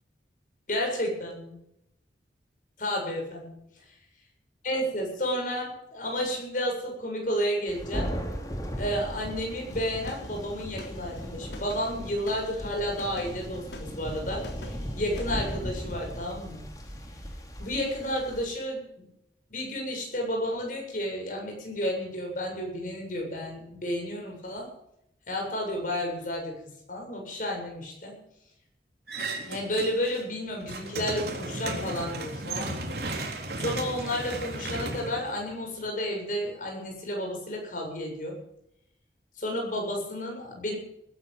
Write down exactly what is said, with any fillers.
Gerçekten mi? Tabii efendim. Neyse sonra ama şimdi asıl komik olaya geleceğim. Eee, annemi beğenen babamın yakın arkadaşı. Babam yıllardır hâlâ daha aile dostumuz bu arada. Yakın arkadaşı var, tamam mı? Bu yakın arkadaşı bir gün, işte, babama diyor ki, "Ya Metin" diyor, hani, diyor, "Ben" diyor, "Birini" diyor, "Ben beğeniyorum." falan. "E, hatta" diyor, "Bayağı güzel de kız." falan. O kişi annem işte. Hani, böyle böyle bilmiyorum bizimkilerle konuşacağım falan diyor, tamam mı? Sonra onlarla konuşana kadar annem o sırada evde annesiyle babasıyla kavga ediyor. Sonra babasının benim